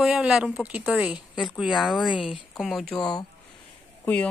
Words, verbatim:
Voy a hablar un poquito de el cuidado de cómo yo cuido